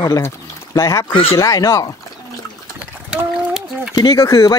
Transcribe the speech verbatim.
เลยลายฮับคือจะไล่เนาะที่นี่ก็คือ